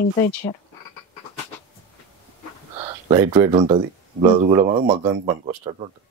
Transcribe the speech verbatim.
ఇంకా ఇచ్చారు. Light weight ఉంటుంది, బ్లౌజ్ కూడా మనకు మగ్గానికి పనికి వస్తట్టు ఉంటుంది.